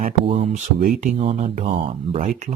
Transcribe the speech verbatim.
fat worms waiting on a dawn, bright